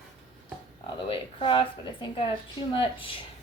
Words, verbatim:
all the way across, but I think I have too much